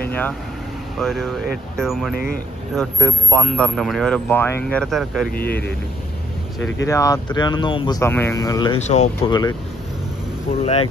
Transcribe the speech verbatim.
കഴിഞ്ഞാൽ ഒരു എട്ട് മണി തൊട്ട് പന്ത്രണ്ട് മണി വരെ ഭയങ്കര തിരക്കായിരിക്കും ഈ ഏരിയയിൽ. ശരിക്കും രാത്രിയാണ് നോമ്പ് സമയങ്ങളിൽ ഷോപ്പുകൾ ഫുൾ